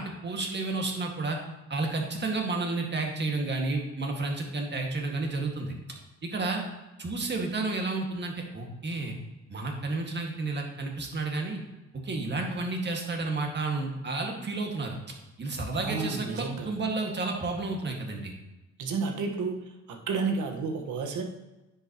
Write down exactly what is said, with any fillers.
అలాంటి పోస్టులు ఏవైనా వస్తున్నా కూడా ఆళ్ళు ఖచ్చితంగా మనల్ని ట్యాగ్ చేయడం గానీ, మన ఫ్రెండ్స్‌కి గాని ట్యాగ్ చేయడం గానీ జరుగుతుంది. ఇక్కడ చూసే విధానం ఎలా ఉంటుందంటే, ఓకే. మనకు కనిపించడానికి తిను ఇలా కనిపిస్తున్నాడు గానీ, ఓకే ఇలాంటివన్నీ చేస్తాడనమాట అని ఆళ్ళు ఫీల్ అవుతున్నారు. ఇది సరదాగా అవును. చేసినా కూడా నిజంగా. కుటుంబాల్లో చాలా ప్రాబ్లమ్ అవుతున్నాయి కదండీ! నిజంగా అంటే ఇప్పుడు అక్కడని కాదు. ఒక పర్సన్